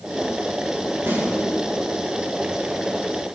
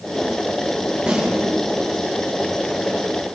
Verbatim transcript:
(no speech)